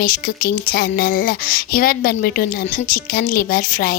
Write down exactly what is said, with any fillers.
Ramesh cooking channel. ಇವತ್ತು ಬಂದ್ಬಿಟ್ಟು ನಾನು ಚಿಕನ್ ಲಿವರ್ ಫ್ರೈ